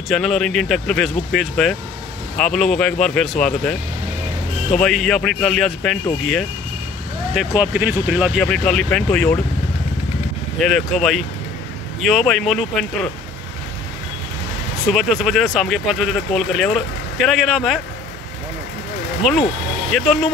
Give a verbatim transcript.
Channel और Indian tractor Facebook page पे आप लोगों का एक बार फिर स्वागत है। तो भाई ये अपनी ट्राली आज पेंट हो गई है। देखो आप कितनी सुथरी लगी अपनी ट्राली पेंट हुई ओड। ये देखो भाई, यो भाई मोनू पेंटर सुबह दस बजे से शाम के पाँच बजे तक कॉल कर लिया। और तेरा क्या नाम है? मोनू। ये दोनों